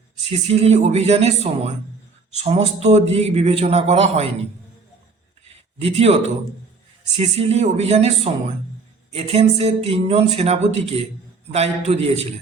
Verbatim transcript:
Sicily অভিযানের সময় সমস্ত দিক বিবেচনা করা হয়নি। দ্বিতীয়ত, সিসিলি অভিযানের সময় এথেন্সের তিনজন সেনাপতিকে দায়িত্ব দিয়েছিলেন।